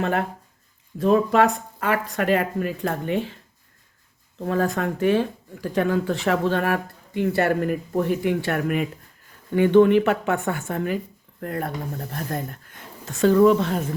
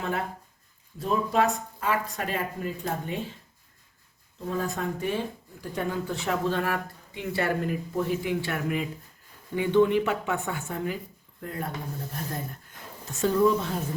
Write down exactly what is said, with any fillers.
मला जवळपास आठ साडेआठ मिनिट लागले तुम्हाला सांगते. त्याच्यानंतर साबुदाणा तीन चार मिनिट, पोहे तीन चार मिनिट आणि दोन्ही पाच पाच सहा सहा मिनिट वेळ लागला मला भाजायला. तर सर्व भाज